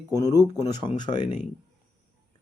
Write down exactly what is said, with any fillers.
কোনরূপ কোনো সংশয় নেই।